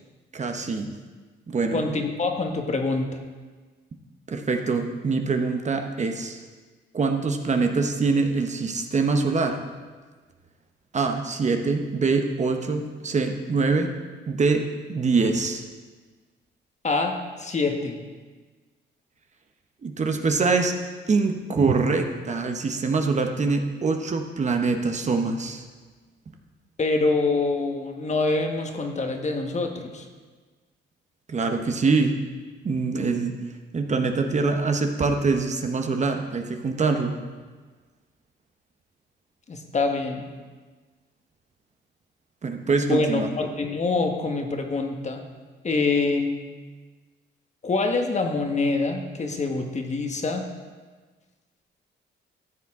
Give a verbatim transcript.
Casi. Bueno, Continúa con tu pregunta. perfecto. Mi pregunta es, ¿cuántos planetas tiene el sistema solar? A, siete, B, ocho, C, nueve, D, diez. A, siete. Y tu respuesta es incorrecta. El sistema solar tiene ocho planetas, Tomás. Pero no debemos contar el de nosotros. Claro que sí. El, el planeta Tierra hace parte del sistema solar. Hay que contarlo. Está bien. Bueno, puedes continuar. Bueno, continúo con mi pregunta. Eh, ¿cuál es la moneda que se utiliza